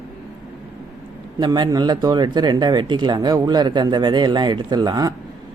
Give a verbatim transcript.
இந்த மாதிரி நல்லா தோல் எடுத்து ரெண்டாக வெட்டிக்கலாங்க. உள்ளே இருக்க அந்த விதையெல்லாம் எடுத்துடலாம்.